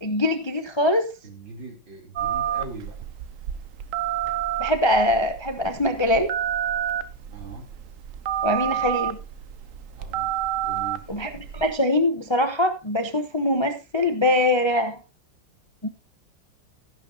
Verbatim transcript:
الجيل الجديد خالص. الجديد الجديد قوي بقى. بحب أ... بحب اسماء جلال اه وامينه خليل. اه ومال. وبحب محمد شاهين، بصراحه بشوفه ممثل بارع.